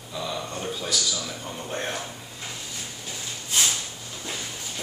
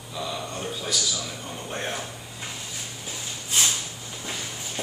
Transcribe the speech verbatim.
uh, other places on the, on the layout.